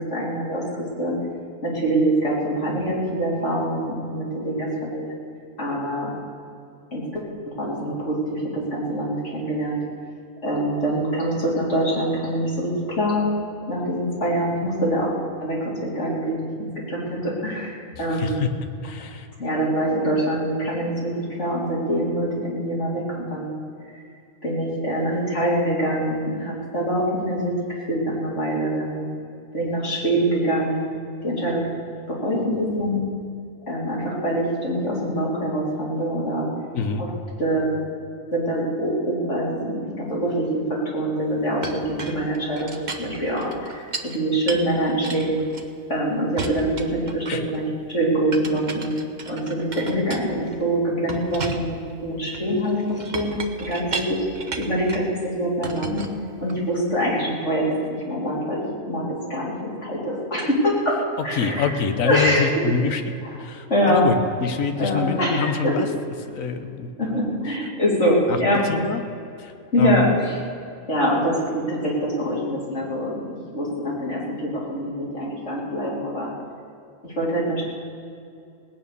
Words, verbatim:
Vergangenheit ausrüste. Natürlich, es gab so 'n paar negative Erfahrungen auch mit den Gastfamilien, aber insgesamt war das immer positiv. Ich habe das ganze Land kennengelernt. Ähm, dann kam ich zurück nach Deutschland, kam mir nicht so richtig klar nach diesen zwei Jahren. Ich musste da auch weg, sonst wäre ich da geblieben, wenn ich nichts geklappt hätte. Ähm, ja, dann war ich in Deutschland, kam mir nicht so richtig klar und seitdem wollte ich irgendwie immer weg und dann bin ich, äh, nach Italien gegangen, habe es da aber auch nicht mehr so richtig gefühlt nach 'ner Weile. Dann bin ich nach Schweden gegangen. Die Entscheidung bereue ich 'n bisschen, ähm, einfach weil ich ständig aus'm Bauch heraus handle oder Mhm. oft, äh, sind dann o o also es sind wirklich ganz oberflächliche Faktoren sind da sehr ausschlaggebend für meine Entscheidung. Zum Beispiel, ja, so die schönen Männer in Schweden, ähm, und ich habe mir dann für mich bestimmt, meine schönen großen Blonden und so bin ich da hingegangen und so geblendet worden von den Schweden habe ich das schon die ganze Zeit überlegt, ob ist das überhaupt mein Mann? Und ich wusste eigentlich schon vorher, dass es nicht mein Mann, weil ich mag es gar nicht, wenn's kalt ist. Okay, okay, dann ist es natürlich ungeschickt. Aber gut, Ja, die schwedischen Männer, die haben schon ja. was, das, äh, Ist so, ja. nachvollziehbar. Ja. Ähm, Ja, und das tatsächlich, das bereue ich 'n bisschen. Also, ich wusste nach den ersten vier Wochen, will ich eigentlich gar nicht bleiben, aber ich wollte halt